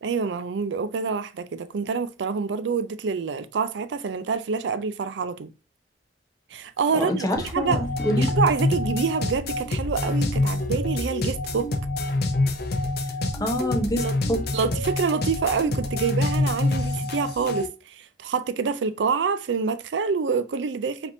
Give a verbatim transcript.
ايوه، ما هم بيبقوا كذا واحده كده، كنت انا مختارهم برضو، واديت للقاعه ساعتها، سلمتها الفلاشه قبل الفرح على طول. اه اه، رنا، انت في حاجه عارفه قولي برضو لي. عايزاكي تجيبيها بجد، كانت حلوه قوي، كانت عجباني، اللي هي الجيست بوك. اه، الجيست بوك. لطيفه، فكره لطيفه قوي، كنت جايباها انا عندي، نسيتيها خالص. تحط كده في القاعه في المدخل، وكل اللي داخل